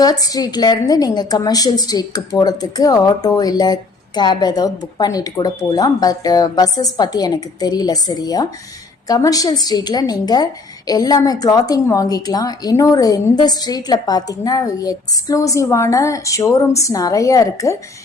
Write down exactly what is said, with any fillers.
Third ஸ்ட்ரீட்லேருந்து நீங்கள் commercial ஸ்ட்ரீட்க்கு போகிறதுக்கு auto இல்லை கேப் ஏதாவது புக் பண்ணிட்டு கூட போகலாம். பட் பஸ்ஸஸ் பற்றி எனக்கு தெரியல சரியா. கமர்ஷியல் ஸ்ட்ரீட்டில் நீங்கள் எல்லாமே கிளாத்திங் வாங்கிக்கலாம். இன்னொரு இந்த ஸ்ட்ரீட்டில் பார்த்தீங்கன்னா எக்ஸ்க்ளூசிவான ஷோரூம்ஸ் நிறையா இருக்குது.